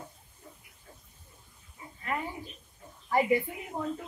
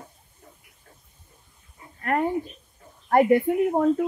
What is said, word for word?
and I definitely want to